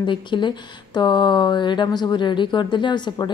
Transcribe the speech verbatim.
देखिले तो एटा मु सब रेडी करदेली आ सेपटे